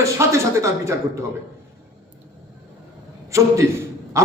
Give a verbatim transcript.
সাথে সাথে তার বিচার করতে হবে। সত্যি